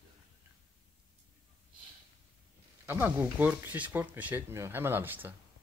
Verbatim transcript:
Ama kork, hiç korkmuş, şey etmiyor. Hemen alıştı.